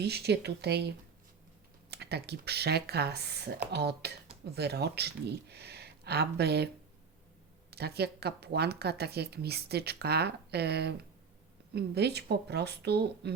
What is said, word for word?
Oczywiście tutaj taki przekaz od wyroczni, aby tak jak kapłanka, tak jak mistyczka, być po prostu